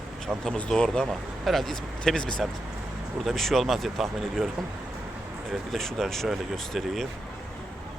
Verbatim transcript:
Çantamız da orada ama herhalde temiz bir semt. Burada bir şey olmaz diye tahmin ediyorum. Evet, bir de şuradan şöyle göstereyim.